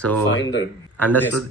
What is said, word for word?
So, understood.